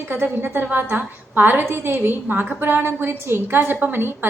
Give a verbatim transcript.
కథ విన్న తర్వాత పార్వతీదేవి మాఘపురాణం గురించి ఇంకా చెప్పమని